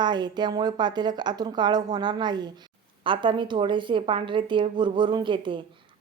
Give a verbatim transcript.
आहे, त्यामुळे पातेलं आतून काळं होणार नाही. आता मी थोडेसे पांढरे तीळ भुरभुरून घेते